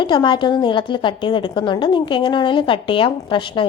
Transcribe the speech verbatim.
Tomato ഒന്ന് നീളത്തിൽ cut ചെയ്തെടുക്കുന്നുണ്ട്. നിങ്ങൾക്ക് എങ്ങനെ വേണമെങ്കിലും കട്ട് ചെയ്യാം, പ്രശ്നമില്ല.